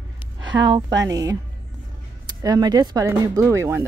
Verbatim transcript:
How funny. Um, I just bought a new bluey one